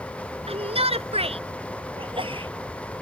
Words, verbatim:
I'm not afraid.